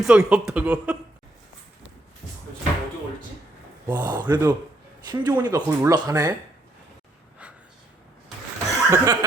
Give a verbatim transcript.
성이 없다고. 지금 어디 올리지? 와 그래도 힘 좋으니까 거기 올라가네.